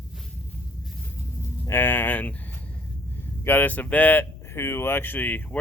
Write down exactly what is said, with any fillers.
and got us a vet who actually